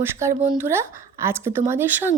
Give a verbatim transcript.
নমস্কার বন্ধুরা, আজকে তোমাদের সঙ্গে